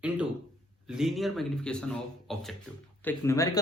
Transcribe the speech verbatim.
into linear magnification of objective. तो एक numerical